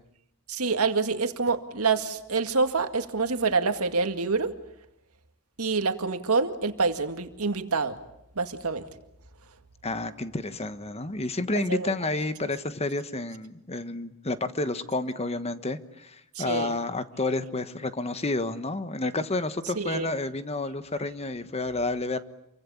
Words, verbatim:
Sí, algo así. Es como las, el sofá es como si fuera la feria del libro y la Comic Con el país invi- invitado, básicamente. Ah, qué interesante, ¿no? Y siempre Hace invitan muy- ahí para esas ferias en, en la parte de los cómics, obviamente, Sí, a actores pues reconocidos, ¿no? En el caso de nosotros fue, la- sí. eh, vino Luz Ferriño y fue agradable ver.